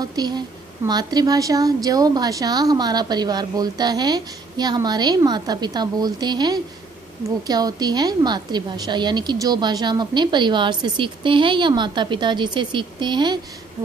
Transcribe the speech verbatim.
होती है। मातृभाषा, जो भाषा हमारा परिवार बोलता है या हमारे माता पिता बोलते हैं वो क्या होती है, मातृभाषा। यानी कि जो भाषा हम अपने परिवार से सीखते हैं या माता पिता जिसे सीखते हैं